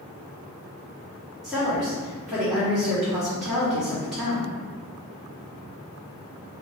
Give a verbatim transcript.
Cellars for the unreserved hospitalities of the town.